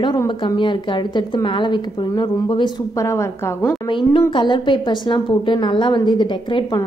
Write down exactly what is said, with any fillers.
இடம் ரொம்ப கம்மியாக இருக்குது. அடுத்தடுத்து மேலே வைக்க போனீங்கன்னா ரொம்பவே சூப்பராக ஒர்க் ஆகும். நம்ம இன்னும் கலர் பேப்பர்ஸ்லாம் போட்டு நல்லா வந்து இது டெக்கரேட் பண்ணணும்.